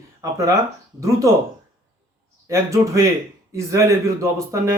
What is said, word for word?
আপনারা দ্রুত একজোট হয়ে ইসরায়েলের বিরুদ্ধে অবস্থান নেন।